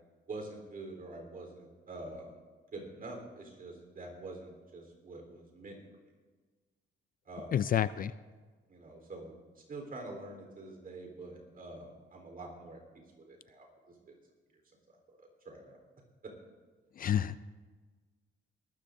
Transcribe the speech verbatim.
wasn't good or I wasn't um, good enough. It's just that wasn't just what was meant for me. Um, Exactly. you know, so still trying to learn it to this day, but um, I'm a lot more at peace with it now because it's been some years since I've uh, tried out.